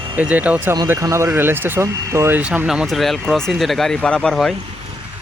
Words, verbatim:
এই যে এটা হচ্ছে আমাদের খানাবাড়ি রেল স্টেশন। তো এই সামনে আমাদের রেল ক্রসিং, যেটা গাড়ি পারাপার হয়।